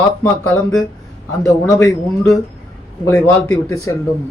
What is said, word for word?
ஆத்மா கலந்து அந்த உணவை உண்டு உங்களை வாழ்த்தி விட்டு செல்லும்.